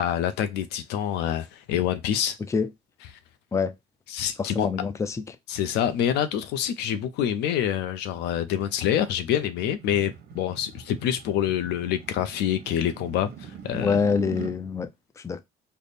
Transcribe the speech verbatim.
à l'Attaque des Titans euh, et One Piece. Ok, ouais, C'est- qui m'ont- forcément, les grands classiques. C'est ça. Mais il y en a d'autres aussi que j'ai beaucoup aimé, euh, genre euh, Demon Slayer, j'ai bien aimé, mais bon, c'est- c'était plus pour le, le- les graphiques et les combats. Euh, Ouais, les... ouais, je suis d'accord.